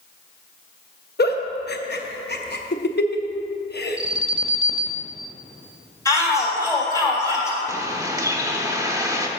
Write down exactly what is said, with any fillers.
(no speech)